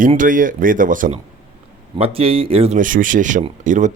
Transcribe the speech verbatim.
இன்றைய வேத வசனம் மத்தேயு எழுதின சுவிசேஷம் இருபத்தி